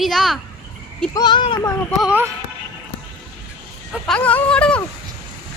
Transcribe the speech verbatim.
இதா இப்போ வாங்க நம்ம அங்கே போவோம். வாங்க வாங்க ஓடுவோம்.